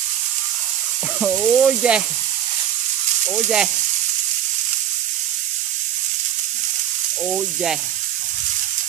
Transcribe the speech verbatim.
Oh yeah. Oh yeah. Oh yeah.